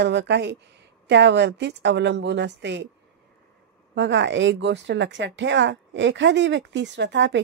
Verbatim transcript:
सर्व काही त्यावरतीच अवलंबून असते. बघा, एक गोष्ट लक्षात ठेवा, एखादी व्यक्ती स्वतःपेक्षा